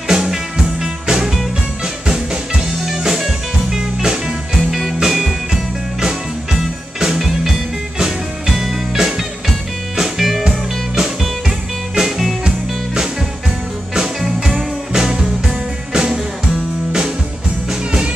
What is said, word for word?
(no speech)